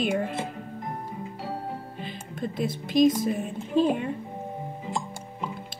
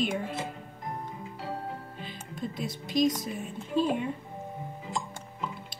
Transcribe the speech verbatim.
here. Put this piece in here.